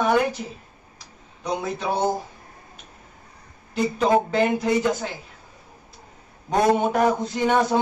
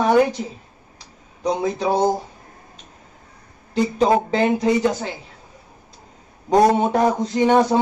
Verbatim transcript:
આવે છે તો મિત્રો ટિકટોક બેન થઈ જશે. બહુ મોટા ખુશીના